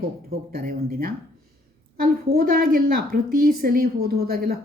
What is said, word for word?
ಹೋಗ್ ಹೋಗ್ತಾರೆ ಒಂದಿನ. ಅಲ್ಲಿ ಹೋದಾಗೆಲ್ಲ ಪ್ರತಿ ಸಲ ಹೋದ ಹೋದಾಗೆಲ್ಲ